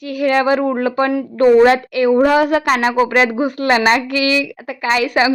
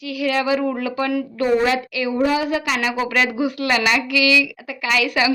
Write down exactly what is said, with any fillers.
चेहऱ्यावर उडलं पण डोळ्यात एवढं असं कानाकोपऱ्यात घुसलं ना की आता काय सांगू.